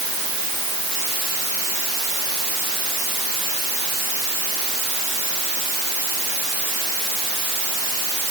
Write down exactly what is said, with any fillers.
(no speech)